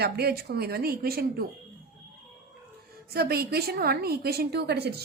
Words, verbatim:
அப்படியே வச்சுக்கோங்க. இது வந்து ஈக்குவேஷன் டூ. ஸோ இப்போ ஈக்குவேஷன் ஒன் ஈக்குவேஷன் டூ கிடச்சிருச்சு.